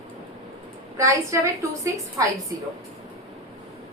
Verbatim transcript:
Price যাবে two six five zero.